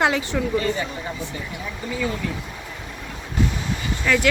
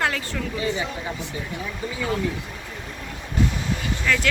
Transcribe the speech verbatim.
Collection গুলো। এই যে একটা কাপড় দেখেন একদম ইউনিক। এই যে